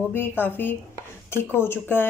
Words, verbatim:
वो भी काफ़ी थिक हो चुका है।